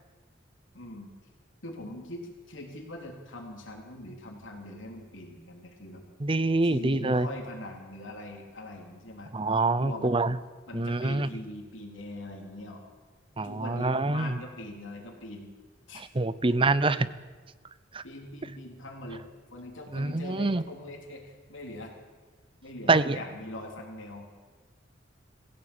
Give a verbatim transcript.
อืมคือผมคิดเคยคิดว่าจะทำชั้นหรือทำทางเดินให้มันปีนเหมือนกันแต่คือแบบดีทีวีดีเลยไม่ค่อยถนัดหรืออะไรอะไรอย่างนี้ใช่ไหมอ๋อกลัวมันกลัวมันอืจะปีนทีมวีปีนแอร์อะไรอย่างเงี้ยหรออ๋อทุกวันนี้ม่านก็ปีนอะไรก็ปีนโหปีนม่านด้วยปีนปีนปีนพังหมดเลยเฟอร์นิเจอร์เฟอือร์นิเจอร์เละทงมเละเทะไม่เหลือไม่เหลือแต่ สักอย่างมีรอยฟันแมว